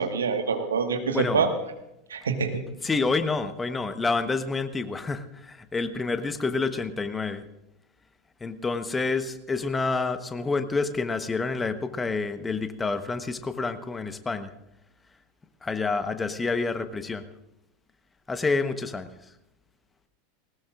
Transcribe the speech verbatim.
Oye, lo mejor yo que Bueno, sepa. sí, hoy no, hoy no. La banda es muy antigua. El primer disco es del ochenta y nueve. Entonces, es una, son juventudes que nacieron en la época de- del dictador Francisco Franco en España. Allá, allá sí había represión. Hace muchos años.